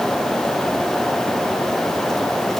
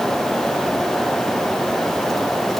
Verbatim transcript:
(no speech)